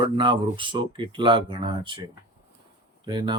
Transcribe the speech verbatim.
ફળના વૃક્ષો કેટલા ઘણા છે? તો એના